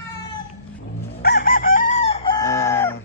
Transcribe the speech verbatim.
Uh,